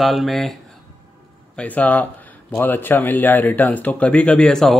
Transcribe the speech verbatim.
साल में पैसा बहुत अच्छा मिल जाए रिटर्न्स, तो कभी कभी ऐसा हो